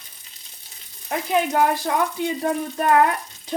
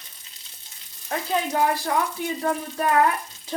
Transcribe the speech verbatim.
Okay guys, so after you're done with that,